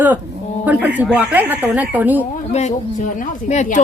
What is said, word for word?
เออเพิ่นเพิ่นสิบอกเลยว่าตัวนั้นตัวนี้แม่เชิญเฮาสิ